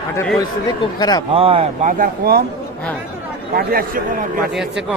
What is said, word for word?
হাটের পরিস্থিতি খুব খারাপ। হ্যাঁ, বাজার কম। হ্যাঁ, পাটি আসছে কম, পাটি আসছে কম।